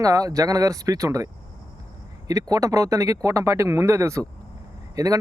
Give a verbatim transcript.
జగన్ గారి స్పీచ్ ఉంటుంది. ఇది కూటమి ప్రభుత్వానికి కూటమి పార్టీకి ముందే తెలుసు. ఎందుకంటే